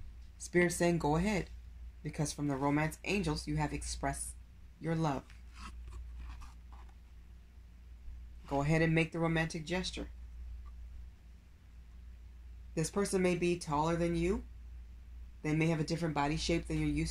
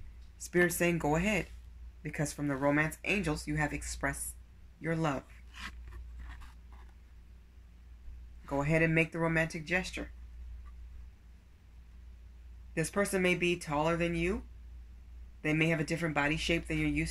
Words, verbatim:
Spirit's saying go ahead, because from the romance angels you have expressed your love. Go ahead and make the romantic gesture. This person may be taller than you. They may have a different body shape than you're used to.